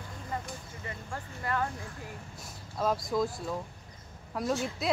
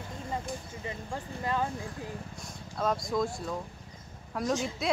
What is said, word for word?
तीन लाख स्टूडेंट, बस मैं और नहीं थी। अब आप सोच लो हम लोग इतने